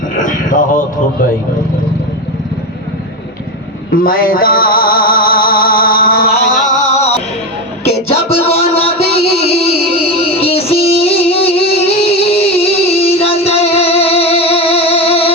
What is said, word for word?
बहुत हो गई मैदान के जब वो नबी